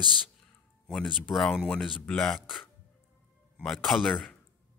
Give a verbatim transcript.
One is brown, one is black. My color